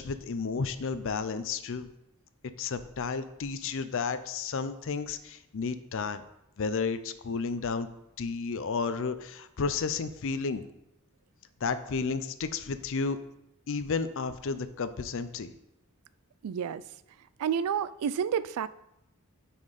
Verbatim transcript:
with emotional balance too. It's subtle teach you that some things need time, whether it's cooling down tea or uh, processing feeling. That feeling sticks with you even after the cup is empty. Yes. And you know, isn't it fact?